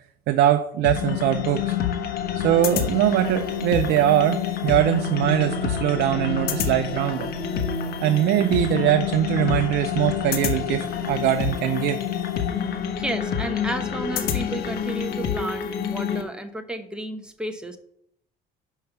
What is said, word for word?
without lessons or books. So, no matter where they are, gardens remind us to slow down and notice life around us. And maybe the that gentle reminder is most valuable gift a garden can give. Yes, and as long as people continue to plant, water, and protect green spaces,